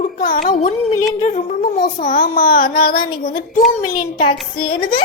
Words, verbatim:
கொடுக்கலாம். ஆனால் one million ரொம்ப ரொம்ப மோசம். ஆமாம், அதனால தான் இன்றைக்கி வந்து டூ மில்லியன் டேக்ஸு என்னது